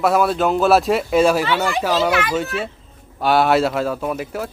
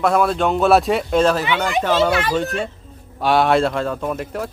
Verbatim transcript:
পাশে আমাদের জঙ্গল আছে। এই দেখো এখানে একটা আনারস হয়েছে। হাই দেখো হাই দেখো তোমরা দেখতে পাচ্ছ।